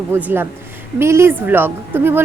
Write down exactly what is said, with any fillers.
বুঝলাম। মিলিস ব্লগ, তুমি